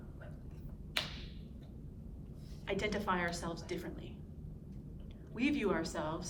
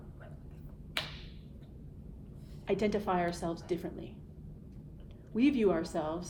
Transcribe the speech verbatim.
identify ourselves differently. We view ourselves